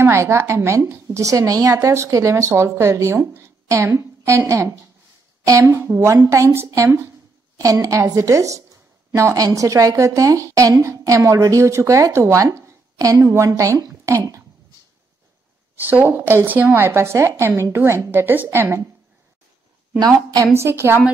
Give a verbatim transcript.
आएगा M N, जिसे नहीं आता है उसके लिए मैं सॉल्व कर रही हूँ M N N, M one times M, N as it is. Now N से ट्राई करते हैं, एन एम ऑलरेडी हो चुका है तो one, N one time N, सो एलसीएम हमारे पास है M into N, that is M N. Now M से क्या